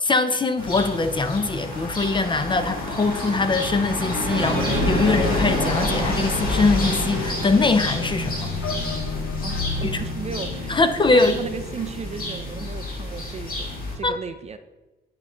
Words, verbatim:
相亲博主的讲解，比如说一个男的他抛出他的身份信息，然后有一个人开始讲解他这个身份信息的内涵是什么。你特别有，特别有他那个兴趣，就是我都没有看过这这个类别。